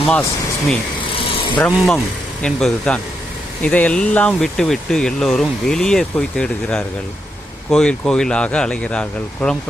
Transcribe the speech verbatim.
பிரம்மாஸ்மி, பிரம்மம் என்பதுதான். இதையெல்லாம் விட்டுவிட்டு எல்லோரும் வெளியே போய் தேடுகிறார்கள். கோயில் கோயிலாக அலைகிறார்கள், குளம்